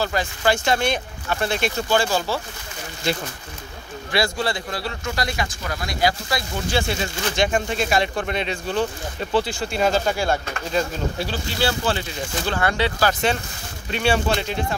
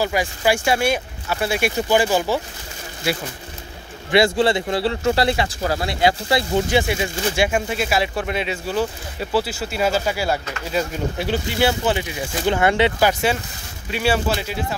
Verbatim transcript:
Price প্রাইসটা আমি আপনাদেরকে একটু পরে বলবো। দেখুন ড্রেসগুলো দেখুন, এগুলো টোটালি কাজ করা, মানে এতটাই গর্জিয়াস এই ড্রেসগুলো, যেখান থেকে কালেক্ট করবেন এই ড্রেসগুলো পঁচিশশো তিন হাজার টাকায় লাগবে এই ড্রেসগুলো। এগুলো প্রিমিয়াম কোয়ালিটির ড্রেস, এগুলো হান্ড্রেড পার্সেন্ট প্রিমিয়াম কোয়ালিটির ড্রেস।